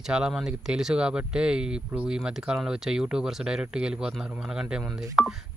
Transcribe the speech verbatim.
చాలామందికి తెలుసు కాబట్టే ఇప్పుడు ఈ మధ్యకాలంలో వచ్చే యూట్యూబర్స్ డైరెక్ట్గా వెళ్ళిపోతున్నారు మనకంటే ముందే.